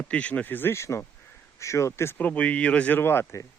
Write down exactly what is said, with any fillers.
Фактично фізично, що ти спробуй її розірвати.